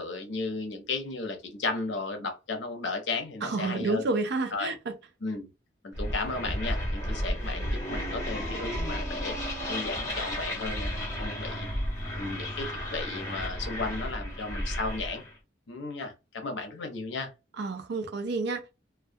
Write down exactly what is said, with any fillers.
Tựa như những cái như là truyện tranh đồ đọc cho nó đỡ chán thì nó Ờ, sẽ hay đúng hơn. rồi ha. Rồi, ừm, mình cũng cảm ơn bạn nha, những chia sẻ của bạn giúp mình có thêm cái hướng mà để thư giãn trọn vẹn hơn nè, không bị, ừm, những cái thiết bị mà xung quanh nó làm cho mình xao nhãng. Ừm, nha, cảm ơn bạn rất là nhiều nha. Ờ, không có gì nha.